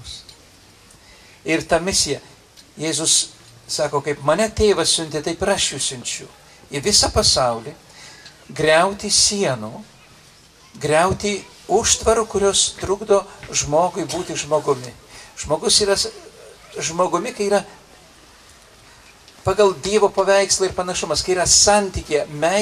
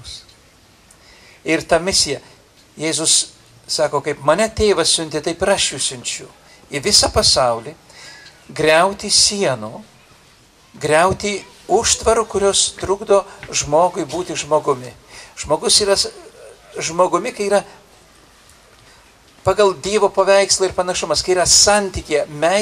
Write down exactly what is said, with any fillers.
Ir ta misija, Jėzus sako, kaip mane tėvas siuntė, taip ir aš jūs siunčiu į visą pasaulį, griauti sienų, griauti užtvarų, kurios trukdo žmogui būti žmogumi. Žmogus yra žmogumi, kai yra pagal Dievo paveikslą ir panašumas, kai yra santykė, meilė.